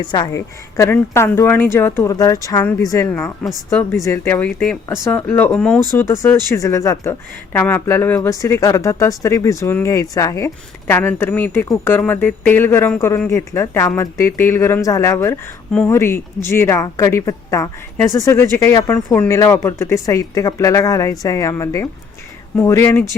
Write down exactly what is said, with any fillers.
आहे, कारण तांदूळ आणि जेव्हा तूर डाळ छान भिजेल ना, मस्त भिजेल, त्यावेळी ते असं ल मऊसूत असं शिजलं जातं. त्यामुळे आपल्याला व्यवस्थित एक अर्धा तास तरी भिजवून घ्यायचं आहे. त्यानंतर मी इथे कुकरमध्ये तेल गरम करून घेतलं. त्यामध्ये तेल गरम झाल्यावर मोहरी, जिरा, कढीपत्ता हे असं सगळं जे काही आपण फोडणीला वापरतो ते साहित्य आपल्याला घालायचं आहे. यामध्ये मोहरी आणि